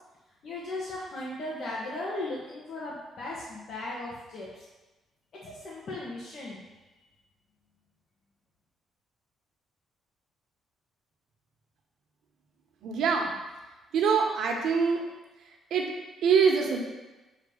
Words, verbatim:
You're just a hunter gatherer looking for a best bag of chips. It's a simple mission. Yeah, you know, I think it is a sim-